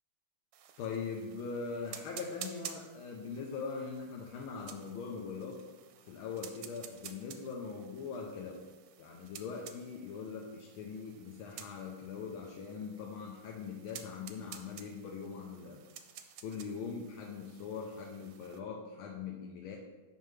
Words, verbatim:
طيب آه، حاجة تانية، آه، بالنسبة بقى إن إحنا دخلنا على موضوع الموبايلات في الأول كده، بالنسبة لموضوع الكلاود. يعني دلوقتي يقول لك اشتري مساحة على الكلاود، عشان طبعا حجم الداتا عندنا عمال يكبر يوم عن كل يوم، حجم الصور، حجم الفايلات، حجم الإيميلات.